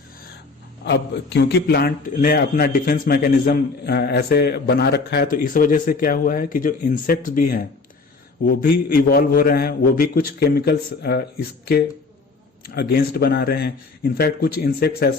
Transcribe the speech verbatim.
अब क्योंकि प्लांट ने अपना डिफेंस मैकेनिज्म ऐसे बना रखा है, तो इस वजह से क्या हुआ है कि जो इंसेक्ट्स भी हैं वो भी इवॉल्व हो रहे हैं, वो भी कुछ केमिकल्स इसके अगेंस्ट बना रहे हैं। इनफैक्ट कुछ इंसेक्ट्स ऐसे